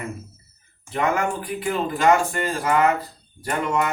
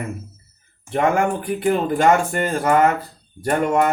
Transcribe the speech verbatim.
ज्वालामुखी के उद्गार से राख, जल, वाष्प